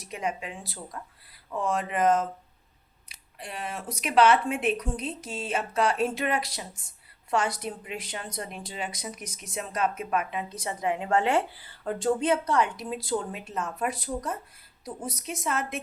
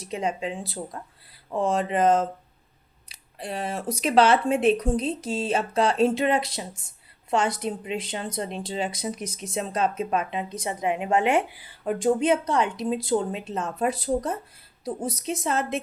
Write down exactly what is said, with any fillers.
Physical appearance होगा। और uh, उसके बाद मैं देखूँगी कि आपका इंटरेक्शंस, फर्स्ट इम्प्रेशंस और इंटरेक्शन किस किस्म का आपके पार्टनर के साथ रहने वाला है, और जो भी आपका अल्टीमेट सोलमेट लवर्स होगा तो उसके साथ देख